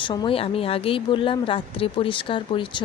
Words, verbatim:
সময় আমি আগেই বললাম রাত্রে পরিষ্কার পরিচ্ছন্ন